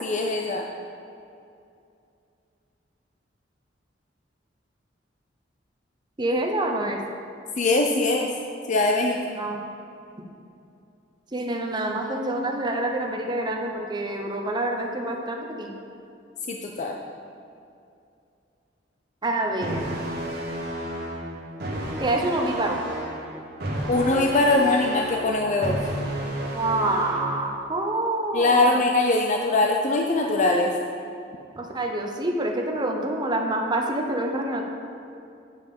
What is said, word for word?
Así es esa. ¿Sí es esa o no es? Sí es, sí es. Ciudad de México. No. Sí, no, nada más pensé en una ciudad de Latinoamérica grande porque Europa la verdad es que es bastante pequeña. Sí, total. A ver, ¿qué es un ovíparo? Un ovíparo es un animal que pone huevos. Ah. Oh. Claro, nena, yo di naturales. ¿Tú no diste naturales? O sea, yo sí, pero es que te pregunto como las más fáciles tal vez para que no